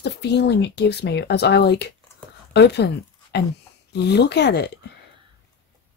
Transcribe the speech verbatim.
the feeling it gives me as I like open and look at it.